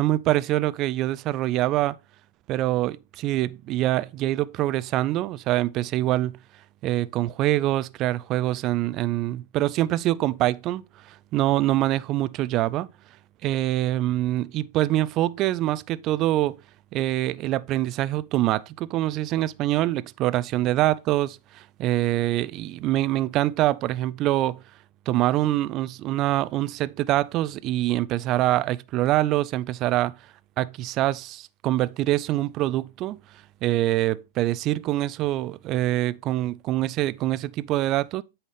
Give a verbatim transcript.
muy parecido a lo que yo desarrollaba, pero sí, ya, ya he ido progresando, o sea, empecé igual eh, con juegos, crear juegos en, en, pero siempre ha sido con Python, no, no manejo mucho Java. Em, y pues mi enfoque es más que todo eh, el aprendizaje automático, como se dice en español, la exploración de datos. Eh, y me, me encanta, por ejemplo, tomar un, un s- una- un set de datos y empezar a, a explorarlos, a empezar a, a quizás convertir eso en un producto, eh, predecir con eso, eh, con, con ese, con ese tipo de datos.